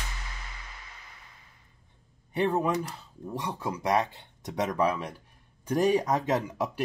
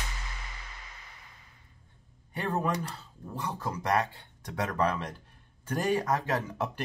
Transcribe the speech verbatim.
Hey everyone, welcome back to Better Biomed. Today I've got an update